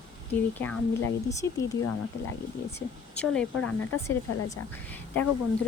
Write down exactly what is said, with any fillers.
দিদিকে আমি লাগিয়ে দিয়েছি, দিদিও আমাকে লাগিয়ে দিয়েছে। চলো এরপর রান্নাটা সেরে ফেলা যাক। দেখো বন্ধুরা